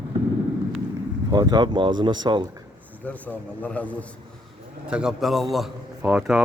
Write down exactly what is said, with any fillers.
Fatih abim ağzına sağlık. Sizler sağ olun. Allah razı olsun. Tekabben Allah. Fatih abi.